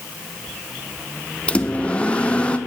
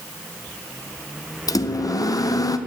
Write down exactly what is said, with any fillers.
(no speech)